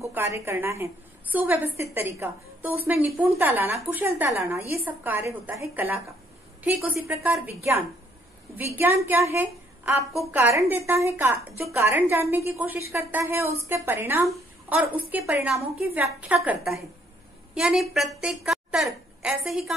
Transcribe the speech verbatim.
को कार्य करना है, सुव्यवस्थित तरीका, तो उसमें निपुणता लाना, कुशलता लाना, ये सब कार्य होता है कला का। ठीक उसी प्रकार विज्ञान, विज्ञान क्या है, आपको कारण देता है, का, जो कारण जानने की कोशिश करता है, उसके परिणाम और उसके परिणामों की व्याख्या करता है, यानी प्रत्येक का तर्क ऐसे ही काम